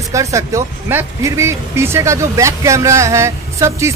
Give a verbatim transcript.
कर सकते हो। मैं फिर भी पीछे का जो बैक कैमरा है सब चीज